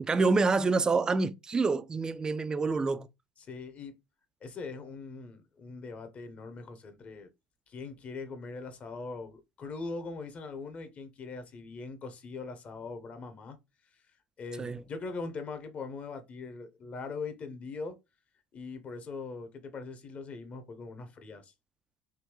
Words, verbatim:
En cambio, me hace un asado a mi estilo y me, me, me, me vuelvo loco. Sí, y ese es un, un debate enorme, José, entre quién quiere comer el asado crudo, como dicen algunos, y quién quiere así bien cocido el asado Brahma más. Eh, sí. Yo creo que es un tema que podemos debatir largo y tendido, y por eso, ¿qué te parece si lo seguimos después con unas frías?